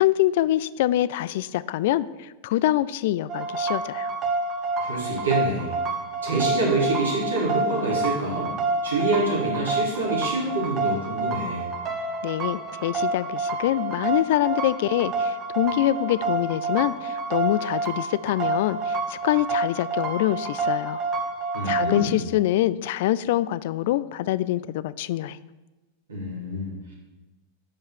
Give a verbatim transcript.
상징적인 시점에 다시 시작하면 부담 없이 이어가기 쉬워져요. 그럴 수 있겠네. 재시작 의식이 실제로 효과가 있을까? 주의할 점이나 실수하기 쉬운 부분도 궁금해. 네, 재시작 의식은 많은 사람들에게 동기 회복에 도움이 되지만 너무 자주 리셋하면 습관이 자리 잡기 어려울 수 있어요. 작은 음흠. 실수는 자연스러운 과정으로 받아들이는 태도가 중요해요. 음.